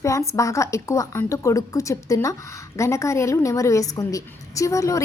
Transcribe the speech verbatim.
Fans బాగా ఎక్కువ అంటూ కొడుక్కు చెప్తున్న ఘనకార్యాలు నెమరు వేసుకుంది. చివర్లో